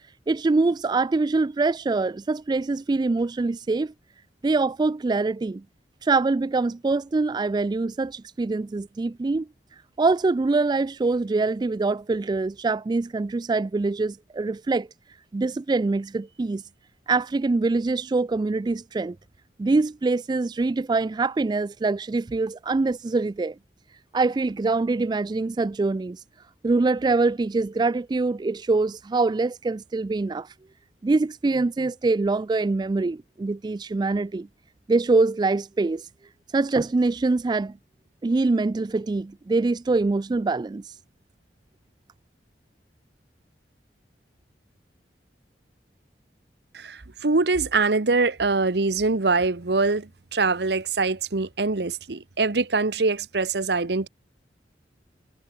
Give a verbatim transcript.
It removes artificial pressure. Such places feel emotionally safe. They offer clarity. Travel becomes personal. I value such experiences deeply. Also, rural life shows reality without filters. Japanese countryside villages reflect discipline mixed with peace. African villages show community strength. These places redefine happiness. Luxury feels unnecessary there. I feel grounded imagining such journeys. Rural travel teaches gratitude, it shows how less can still be enough. These experiences stay longer in memory. They teach humanity. They shows life space. Such destinations had heal mental fatigue. They restore emotional balance. Food is another uh, reason why world travel excites me endlessly. Every country expresses identity